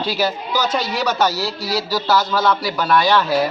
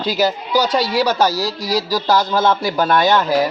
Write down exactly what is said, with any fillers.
ठीक है। तो अच्छा ये बताइए कि ये जो ताजमहल आपने बनाया है